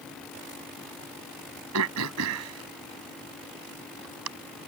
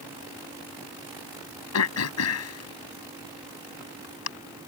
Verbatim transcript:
(no speech)